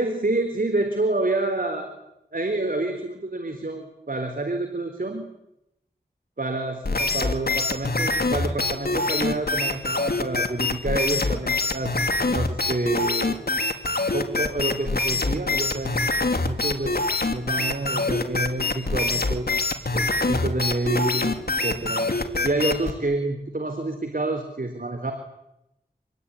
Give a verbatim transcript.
Sí, sí, de hecho había, ahí había institutos de medición para las áreas de producción, para, para los departamentos, para el departamento de calidad, para verificar ellos también lo que se decía, muchos de los de medir, etcétera. Y hay otros que un poquito más sofisticados que se manejan